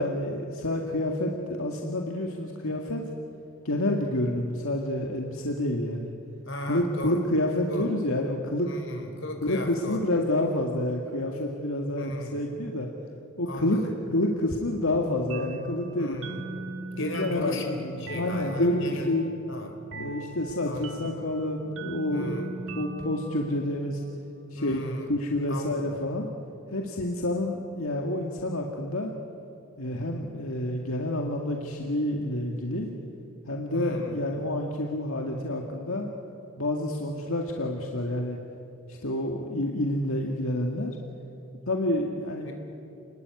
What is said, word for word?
Yani sağ kıyafet aslında biliyorsunuz kıyafet genel bir görünüm. Sadece elbise değil yani. Ha, Kılık, kılık doğru. kıyafet diyoruz Doğru. ya, yani o Hı kılık hı. Kılık kılık kıyafet kısmı doğru. biraz daha fazla, yani kıyafet biraz daha Hı hı. elbiseye gidiyor da o Anladım. kılık kılık kısmı daha fazla, yani kılık Hı hı. dediğim Genel genel duruş şey aynen galiba değil mi? Genel. görünüşü, Ha, e, işte saçı, anladım. sakalı, o Hı. po- postür dediğimiz Hı şey, hı. kuşu vesaire Anladım. falan, hepsi insanın, yani o insan hakkında e, hem e, genel anlamda kişiliğiyle ilgili hem Hı de hı. yani o anki ruh haleti hakkında bazı sonuçlar çıkarmışlar. Yani işte o il- ilimle ilgilenenler. Tabii yani